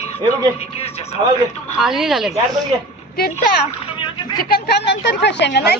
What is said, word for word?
खाली झाले चिंता चिकन खा नंतर खा शेंगा नाही